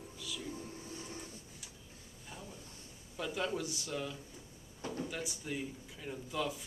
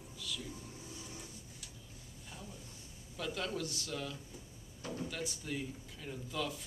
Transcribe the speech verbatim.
Shoot. How? But that was, uh, that's the kind of the